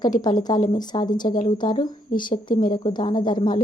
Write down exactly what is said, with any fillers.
చక్కటి ఫలితాలు మీరు సాధించగలుగుతారు. ఈ శక్తి మేరకు దాన ధర్మాలు